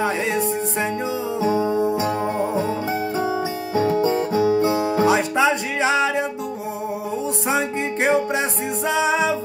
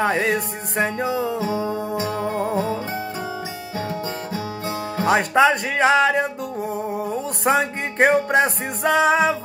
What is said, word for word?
Esse senhor, a estagiária doou o sangue que eu precisava.